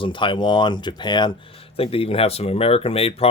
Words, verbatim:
in Taiwan, Japan. I think they even have some American-made products.